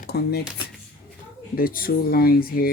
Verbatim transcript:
connect the two lines here.